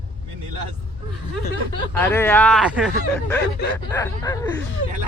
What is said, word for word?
मी निलास. अरे यार